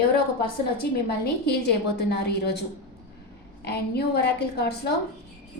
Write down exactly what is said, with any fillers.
ఎవరో ఒక పర్సన్ వచ్చి మిమ్మల్ని హీల్ చేయబోతున్నారు ఈరోజు. And new Oracle కార్డ్స్లో